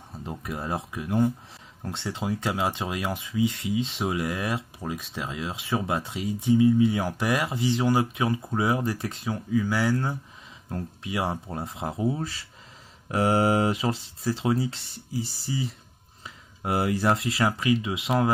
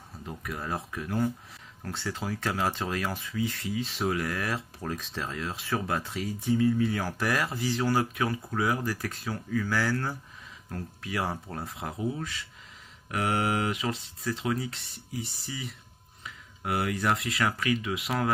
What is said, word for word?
Donc euh, alors que non. Donc Setronic, caméra de surveillance Wi-Fi, solaire pour l'extérieur, sur batterie, dix mille milliampères, vision nocturne couleur, détection humaine, donc pire hein, pour l'infrarouge. Euh, sur le site Setronic ici, euh, ils affichent un prix de cent vingt